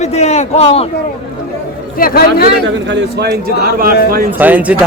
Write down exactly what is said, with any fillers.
ছয় ইঞ্চি ধার